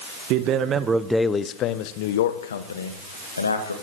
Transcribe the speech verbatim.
He had been a member of Daley's famous New York company, and after